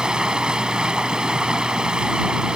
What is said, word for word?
(no speech)